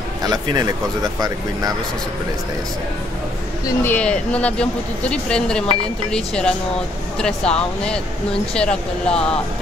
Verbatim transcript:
Alla fine le cose da fare qui in nave sono sempre le stesse. Quindi non abbiamo potuto riprendere, ma dentro lì c'erano tre saune, non c'era quella